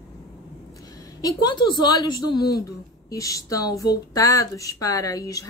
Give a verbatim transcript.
Enquanto os olhos do mundo estão voltados para Israel,